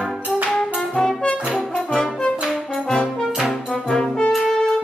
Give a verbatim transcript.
(no speech)